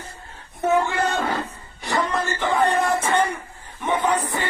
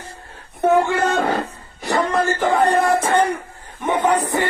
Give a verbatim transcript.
বগুড়ার সম্মানিত ভাইরা আছেন, মুফাসসির